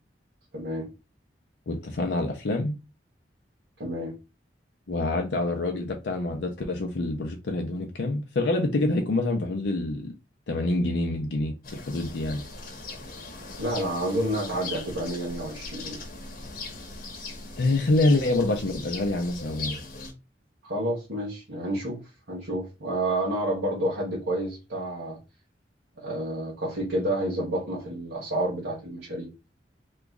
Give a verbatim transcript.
تمام. واتفقنا على الافلام، تمام. وهعدي على الراجل ده بتاع المعدات كده اشوف البروجيكتور هيدوني بكام. في الغالب التيكت هيكون مثلا في حدود ال تمانين جنيه مية جنيه في الحدود دي يعني. لا لا اظن انها تعدي هتبقى مية مية وعشرين. آه، خليها مية برضه عشان ما تبقاش غالية على الناس قوي. خلاص ماشي، هنشوف هنشوف آه، انا اعرف برضو حد كويس بتاع آه، كافيه كده هيظبطنا في الاسعار بتاعت المشاريب.